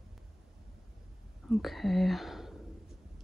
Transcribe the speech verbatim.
Okay.